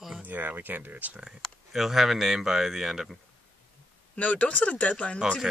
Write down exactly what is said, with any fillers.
But yeah, we can't do it tonight. It'll have a name by the end of... No, don't set a deadline. Let's okay.